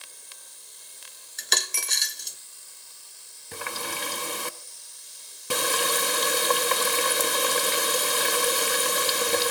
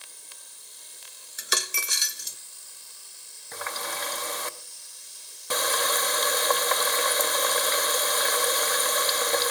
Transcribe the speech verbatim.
(no speech)